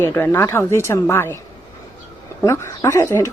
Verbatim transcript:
အတွက်နားထောင်စေချင်ပါတယ်နော်နောက်ထပ်သတင်းတစ်